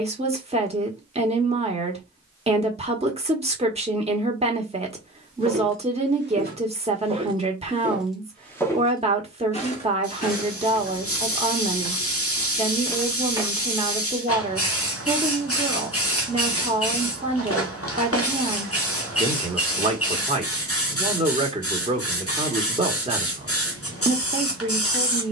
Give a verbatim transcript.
Grace was feted and admired, and a public subscription in her benefit resulted in a gift of seven hundred pounds, or about thirty-five hundred dollars of our money. Then the old woman came out of the water, holding the girl, now tall and slender, by the hand. Then came a flight for fight. While no records were broken, the crowd was well satisfied. In the place where you told me